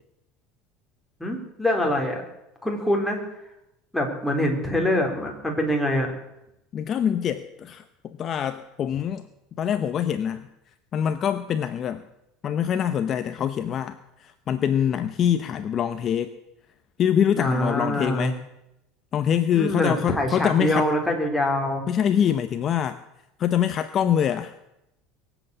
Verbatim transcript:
หืมเรื่องอะไรอ่ะคุ้นๆนะแบบเหมือนเห็นเทรลเลอร์อะมันมันเป็นยังไงอ่ะหนึ่งเก้าหนึ่งเจ็ดผมตอนผมตอนแรกผมก็เห็นนะมันมันก็เป็นหนังแบบมันไม่ค่อยน่าสนใจแต่เขาเขียนว่ามันเป็นหนังที่ถ่ายแบบลองเทคพี่พี่รู้จัอ่กหนังแบบลองเทคาไหมลองเทคคืออืมแบบเขาจะเขาเขาถ่ายฉากจะไม่คัดเดียวแล้วก็ยาวไม่ใช่พี่หมายถึงว่าเขาจะไม่คัดกล้องเลยอะ